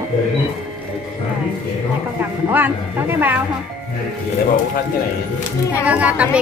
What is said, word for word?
Con cầm. Ủa anh, có cái bao không? Để bầu hết cái này. Tạm biệt.